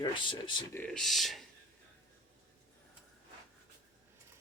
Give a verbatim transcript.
Yes, yes, it is.